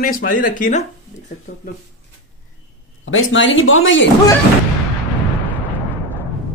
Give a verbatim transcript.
ने स्माइली रखी ना, देख सकते हो आप लोग। अबे स्माइली की बॉम्ब है ये।